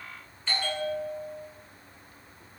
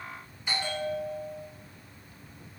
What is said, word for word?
(no speech)